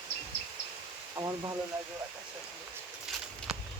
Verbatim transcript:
আমার ভালো লাগে বাতাস আসলে।